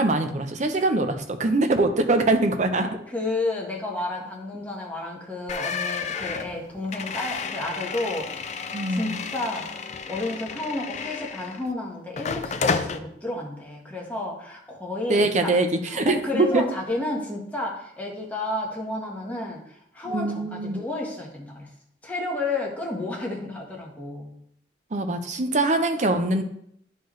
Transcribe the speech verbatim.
많이 놀았어. 세 시간 놀았어. 근데 못 들어가는 거야. 그 내가 말한 방금 전에 말한 그 언니 그 애 동생 딸 그 아들도 음. 진짜 어릴 때 타고나고 세 시 반에 타고났는데 일곱 시까지 못 들어간대. 그래서 거의 내 얘기야 내 얘기. 그래서 자기는 진짜 애기가 등원하면은 하원 전까지 음. 누워 있어야 된다 그랬어. 체력을 끌어모아야 된다 하더라고. 어 맞아. 진짜 하는 게 없는